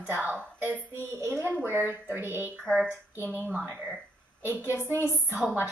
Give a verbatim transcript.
Dell is the Alienware thirty-eight curved gaming monitor. It gives me so much